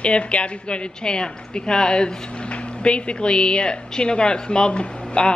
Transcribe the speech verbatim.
if Gabby's going to Champs, because basically Chino got a small uh,